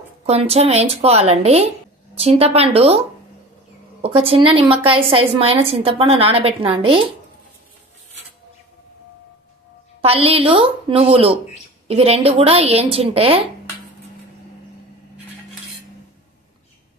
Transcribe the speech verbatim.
కొంచెం వేయించుకోవాలండి. చింతపండు ఒక చిన్న నిమ్మకాయ సైజు మైన చింతపండు నానబెట్టినా అండి. పల్లీలు నువ్వులు ఇవి రెండు కూడా వేయించింటే